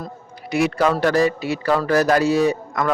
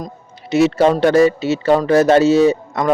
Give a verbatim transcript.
ticket কাউন্টারে ticket কাউন্টারে দাঁড়িয়ে আমরা